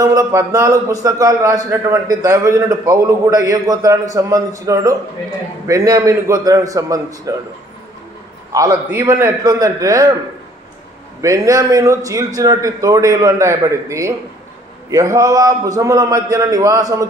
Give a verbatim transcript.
పద్నాలుగు పుస్తకాలు రాసినటువంటి దైవజనుడు పౌలు కూడా ఏ గోత్రానికి సంబంధించినవాడు? బెన్యామీను గోత్రానికి సంబంధించినవాడు. వాళ్ళ దీవెన ఎట్లుందంటే బెన్యామీను చీల్చినట్టు తోడేలు అని రాయబడింది. యెహోవా భుజముల మధ్యన నివాసము